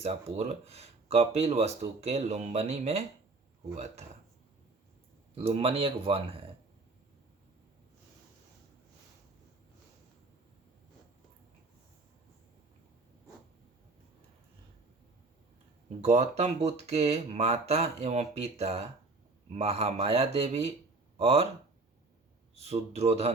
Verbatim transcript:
ईसा पूर्व कपिलवस्तु के लुम्बिनी में हुआ था। लुम्बिनी एक वन है। गौतम बुद्ध के माता एवं पिता महामाया देवी और शुद्रोधन